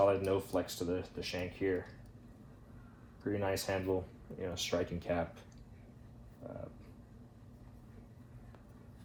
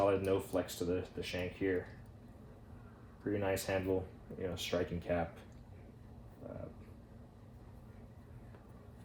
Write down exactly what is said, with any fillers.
solid, no flex to the, the shank here. Pretty nice handle, you know, striking cap. Uh,